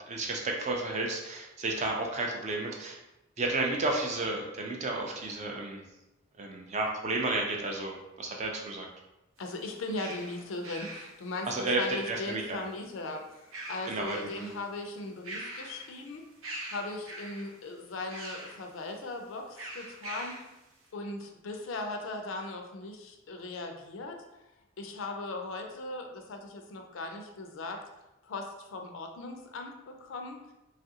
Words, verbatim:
dich respektvoll verhältst, sehe ich da auch kein Problem mit. Wie hat denn der Mieter auf diese, der Mieter auf diese ähm, ähm, ja, Probleme reagiert? Also, was hat er dazu gesagt? Also, ich bin ja die Mieterin. Du meinst also, der, der, der Vermieter. Vermieter. Also, genau. Dem habe ich einen Brief geschrieben, habe ich in seine Verwalterbox getan und bisher hat er da noch nicht reagiert. Ich habe heute, das hatte ich jetzt noch gar nicht gesagt, Post vom Ordnungsamt bekommen.